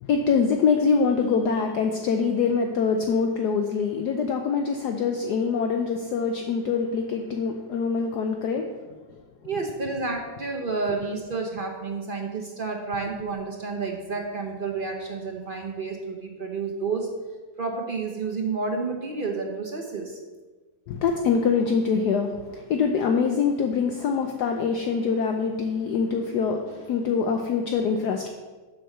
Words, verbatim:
It is. It makes you want to go back and study their methods more closely. Did the documentary suggest any modern research into replicating Roman concrete? Yes, there is active uh, research happening. Scientists are trying to understand the exact chemical reactions and find ways to reproduce those properties using modern materials and processes. That's encouraging to hear. It would be amazing to bring some of that ancient durability into, fu- into our future infrastructure.